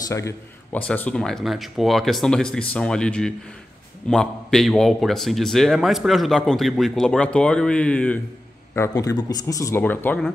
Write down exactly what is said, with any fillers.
consegue o acesso e tudo mais, né? Tipo, a questão da restrição ali de uma paywall, por assim dizer, é mais para ajudar a contribuir com o laboratório e a contribuir com os custos do laboratório, né?